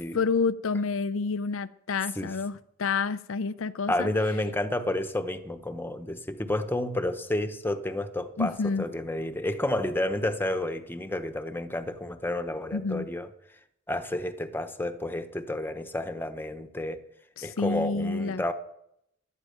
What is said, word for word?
fruto, medir una Sí, taza, sí. dos tazas y esta A mí cosa. también me encanta por eso mismo, como decir, tipo, esto es un proceso, tengo estos pasos, tengo Ujú, que medir. Es como literalmente hacer algo de química que también me encanta, es como estar en un ujú. laboratorio, haces este paso, después este, te organizas en la mente. Es como Sí, un la, trabajo